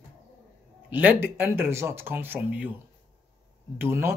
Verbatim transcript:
Let the end result come from you. Do not